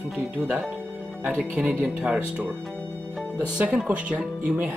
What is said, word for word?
to do that at a Canadian Tire store. The second question you may